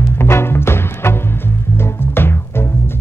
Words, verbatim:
(no speech)